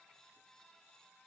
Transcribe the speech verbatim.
(no speech)